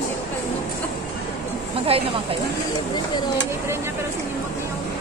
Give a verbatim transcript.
Mag-hi naman kayo. Libre pero libre na pero sinimot niya.